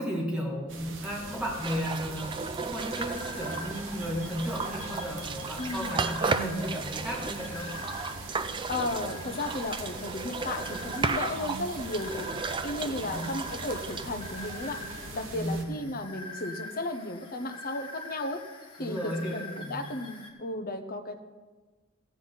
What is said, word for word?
thì kiểu à, có bạn bè có những kiểu người ấn tượng hay không là bạn so sánh với những người khác như vậy không? Ờ, thật ra thì là ở thời điểm hiện tại thì cũng đỡ hơn rất là nhiều. Tuy nhiên thì là trong cái tuổi trưởng thành của mình là đặc biệt là khi mà mình sử dụng rất là nhiều các cái mạng xã hội khác nhau ấy thì thực sự là mình cũng đã từng ừ đấy có cái